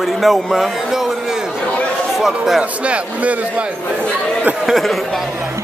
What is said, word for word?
already know, man. You know what it is. Fuck that. Snap. We live this life.